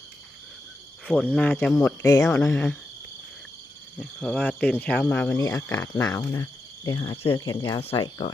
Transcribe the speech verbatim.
ฝนน่าจะหมดแล้วนะคะเพราะว่าตื่นเช้ามาวันนี้อากาศหนาวนะเดี๋ยวหาเสื้อแขนยาวใส่ก่อน